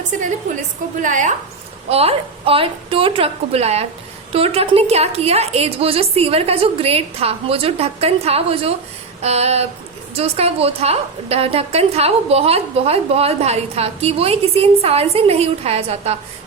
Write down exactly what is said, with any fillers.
सबसे पहले पुलिस को बुलाया और और टो ट्रक को बुलाया। टो ट्रक ने क्या किया, एज वो जो सीवर का जो ग्रेट था, वो जो ढक्कन था, वो जो आ, जो उसका वो था ढक्कन था, वो बहुत बहुत बहुत भारी था कि वो किसी इंसान से नहीं उठाया जाता।